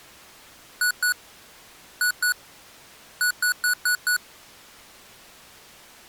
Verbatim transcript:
(no speech)